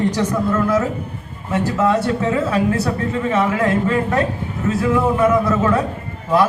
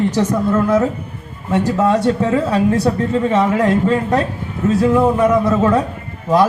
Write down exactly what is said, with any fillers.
Teachers అందరూ ఉన్నారు, మంచి బాగా చెప్పారు. అన్ని సబ్జెక్టులు మీకు ఆల్రెడీ అయిపోయి ఉంటాయి, రివిజన్లో ఉన్నారు అందరూ కూడా.